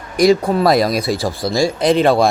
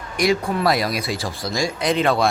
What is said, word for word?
일 콤마 영에서의 접선을 L이라고